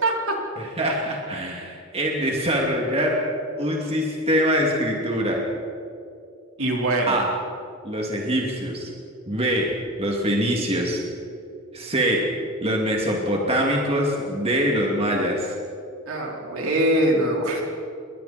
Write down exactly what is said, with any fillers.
en desarrollar un sistema de escritura? Y bueno, A, los egipcios. B, los fenicios. C, los mesopotámicos. D, los mayas. Ah, bueno.